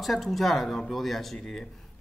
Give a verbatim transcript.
ချက်ထူးခြားတာကျွန်တော်ပြောစရာရှိသေးတယ်